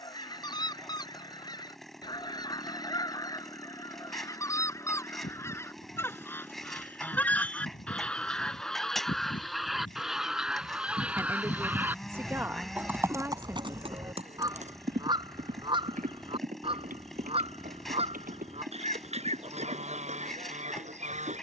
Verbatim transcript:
An Indian cigar, five cents.